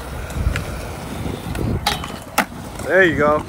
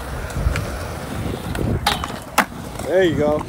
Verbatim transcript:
There you go.